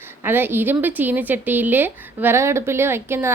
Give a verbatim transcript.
അത് ഇരുമ്പ് ചീനച്ചട്ടിയിൽ വിറകടുപ്പിൽ വയ്ക്കുന്ന